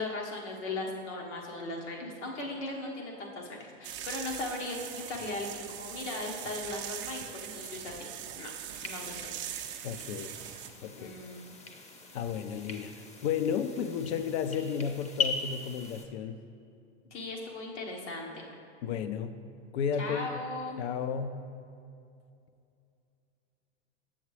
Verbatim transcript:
razones de las normas o de las reglas, aunque el inglés no tiene tantas reglas, pero no sabría explicarle a alguien como, mira, esta es la norma y por eso se usa así. No, no lo sé. Ok, ok. Ah, bueno, Lina. Bueno, pues muchas gracias, Lina, por toda tu recomendación. Sí, estuvo interesante. Bueno, cuídate. Chao. Chao.